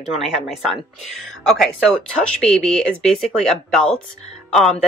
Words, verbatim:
when I had my son. Okay, so Tush Baby is basically a belt um, that